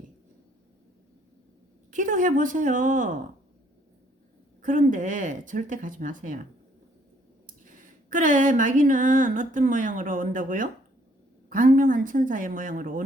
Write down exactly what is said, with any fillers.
기도해 보세요. 그런데 절대 가지 마세요. 그래, 마귀는 어떤 모양으로 온다고요? 광명한 천사의 모양으로 오는